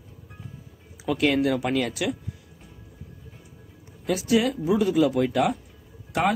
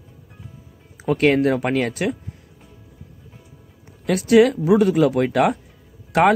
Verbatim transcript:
Okay இந்த பண்ணியாச்சு. Next ப்ளூடூத்துக்குள்ள போயிட்டா கால்